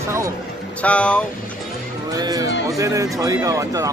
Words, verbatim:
차오. 차오. 네, 어제는 저희가 완전